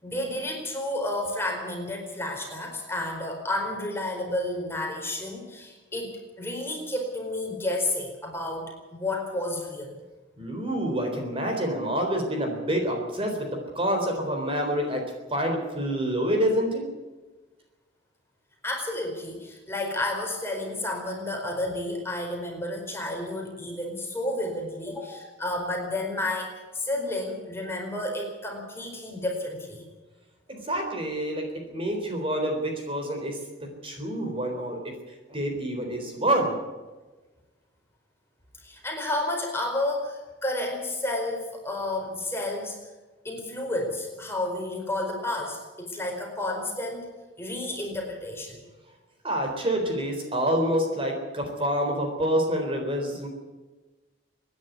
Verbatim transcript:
They did it through uh, fragmented flashbacks and uh, unreliable narration. It really kept me guessing about what was real. Ooh, I can imagine. I've always been a bit obsessed with the concept of a memory. I find it fluid, isn't it? Absolutely. Like I was telling someone the other day, I remember a childhood event so vividly, uh, but then my sibling remember it completely differently. Exactly. Like it makes you wonder which version is the true one or if there even is one. And how much our current self um, selves influence how we recall the past. It's like a constant reinterpretation. Ah, church is almost like a form of a personal revision.